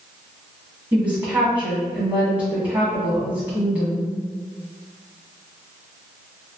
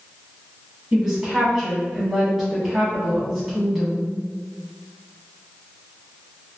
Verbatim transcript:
He was captured and led to the capital of his kingdom.